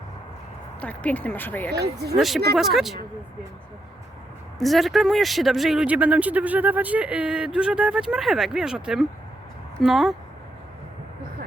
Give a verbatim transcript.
Tak, piękny masz ryjek. Możesz się pogłaskać? Zareklamujesz się dobrze i ludzie będą ci dobrze dawać, yy, dużo dawać marchewek, wiesz o tym? No.